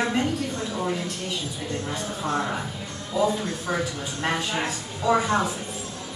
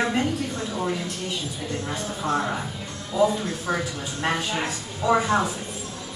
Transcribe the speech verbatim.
There are many different orientations within Rastafari, often referred to as mashers or houses.